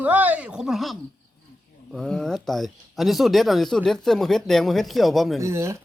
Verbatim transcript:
เฮ้ยคนมันห้ำเออตายอันนี้สูตรเด็ดอันนี้สูตรเด็ดเส้นมะเขือแดงมะเขือเขียวพร้อมเลย